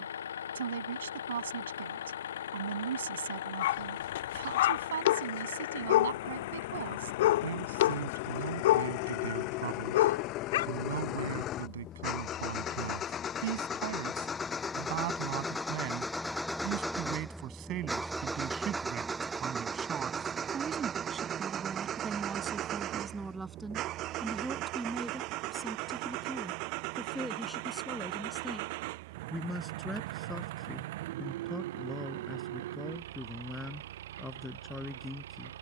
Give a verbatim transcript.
till they reached the parsonage gate, and then Lucy said, laughing, "Can't you fancy me sitting on that great big horse?" These pirates, bad-hearted men, used to wait for sailors to be shipwrecked on their shores. Poison should be the word with anyone so favored as Lord Lufton, and he hoped to be made up of some particular colour, for fear he should be swallowed in a snake. We must tread softly and talk low as we go to the land of the Jolliginki.